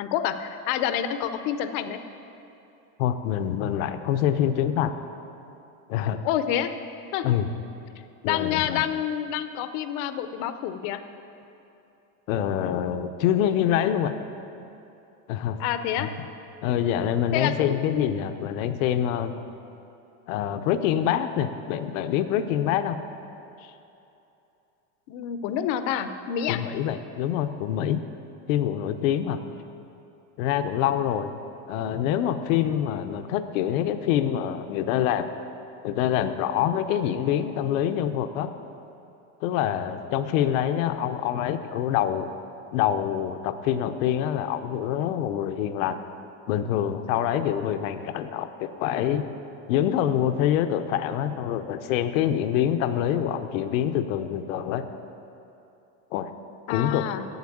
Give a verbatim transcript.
Hàn Quốc à? À giờ này đang có phim Trấn Thành đấy. Thôi mình mình lại không xem phim Trấn Thành. Ôi thế á? Ừ. Đang Rồi, à, đang đang có phim à, Bộ Tứ Báo Phủ kìa. ờ, chưa xem phim đấy luôn ạ. Ờ, À thế á? ờ, dạo này mình Thế đang là xem cái gì nhỉ? Mình đang xem ờ, ờ, Breaking Bad nè. Bạn bạn biết Breaking Bad không? ừ, của nước nào ta? Mỹ Của à? Mỹ vậy, đúng rồi, của Mỹ. Phim cũng nổi tiếng mà, ra cũng lâu rồi. Ờ, nếu mà phim mà mình thích kiểu những cái phim mà người ta làm người ta làm rõ với cái diễn biến tâm lý nhân vật đó, tức là trong phim đấy nhá, ông ông ấy kiểu đầu đầu tập phim đầu tiên á là ông kiểu rất là một người hiền lành bình thường, sau đấy kiểu vì hoàn cảnh ông kiểu phải dấn thân vô thế giới tội phạm á, xong rồi mình xem cái diễn biến tâm lý của ông chuyển biến từ từ từ từ đấy. Ôi, cuốn cực. À